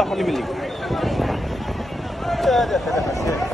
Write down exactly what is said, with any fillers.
حليب اللي